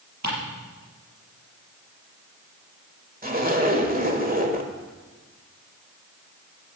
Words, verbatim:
(no speech)